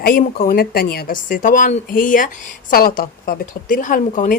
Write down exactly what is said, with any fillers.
اي مكونات تانية، بس طبعا هي سلطة فبتحطي لها المكونات